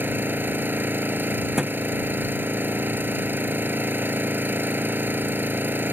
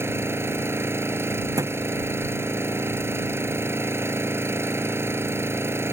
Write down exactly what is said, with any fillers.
(no speech)